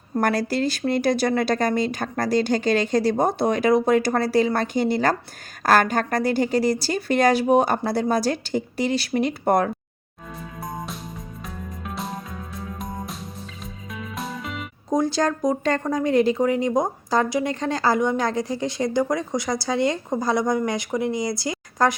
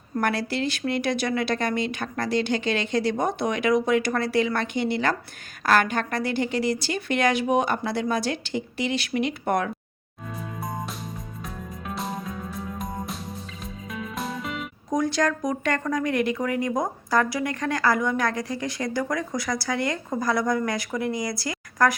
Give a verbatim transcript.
মানে তিরিশ মিনিটের জন্য এটাকে আমি ঢাকনা দিয়ে ঢেকে রেখে দিব। তো এটার উপর একটুখানি তেল মাখিয়ে নিলাম আর ঢাকনা দিয়ে ঢেকে দিচ্ছি। ফিরে আসবো আপনাদের মাঝে ঠিক তিরিশ মিনিট পর। কুলচার পুরটা এখন আমি রেডি করে নিব। তার জন্য এখানে আলু আমি আগে থেকে সেদ্ধ করে খোসা ছাড়িয়ে খুব ভালোভাবে ম্যাশ করে নিয়েছি। তার